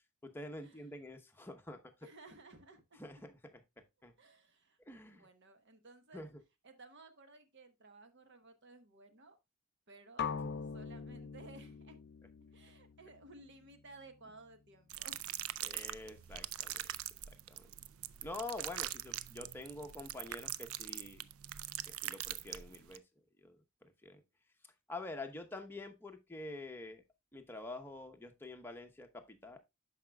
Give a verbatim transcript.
Ustedes no entienden eso. Bueno, entonces estamos de acuerdo en que el trabajo remoto es bueno, pero solamente un límite adecuado de tiempo. Exactamente, exactamente. No, bueno, si yo, yo tengo compañeros que sí, que sí lo prefieren mil veces. Ellos prefieren. A ver, yo también porque mi trabajo, yo estoy en Valencia capital.